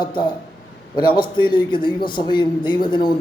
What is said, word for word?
ഒരവസ്ഥയിലേക്ക് ദൈവസഭയും ദൈവജനവും